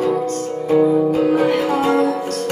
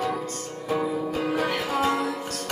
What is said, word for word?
(no speech)